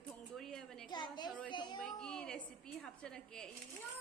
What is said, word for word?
Thongdori have an echo, recipe, hapsarake.